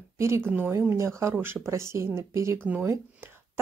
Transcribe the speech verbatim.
перегной. У меня хороший просеянный перегной.